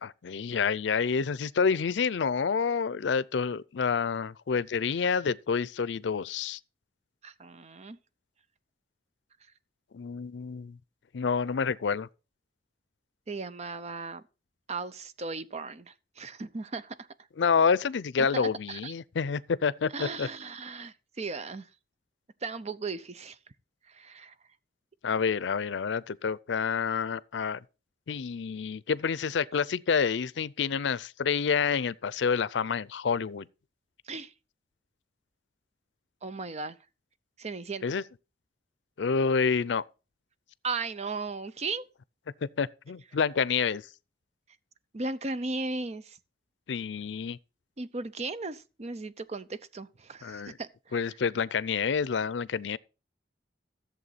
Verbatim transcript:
Ay, ay, ay, esa sí está difícil, ¿no? La de to- la juguetería de Toy Story dos. Mm, Mm, no, no me recuerdo. Se llamaba Al's Toy Barn. No, eso ni siquiera lo vi. Sí, va. Está un poco difícil. A ver, a ver, ahora te toca a ti. ¿Qué princesa clásica de Disney tiene una estrella en el Paseo de la Fama en Hollywood? Oh my God. Cenicienta. ¿Ese es? Uy, no. Ay, no. ¿Qué? Blancanieves. Blancanieves. Sí. ¿Y por qué? Nes- necesito contexto. Ay, pues, pues Blancanieves, la Blancanieves.